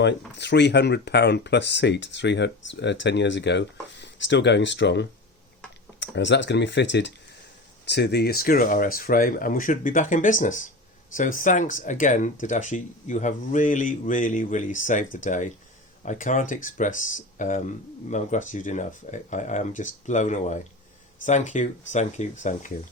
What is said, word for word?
three hundred pounds plus seat, three, uh, ten years ago, still going strong. As that's going to be fitted to the Escura R S frame, and we should be back in business. So thanks again, Tadashi. You have really, really, really saved the day. I can't express um, my gratitude enough. I, I am just blown away. Thank you, thank you, thank you.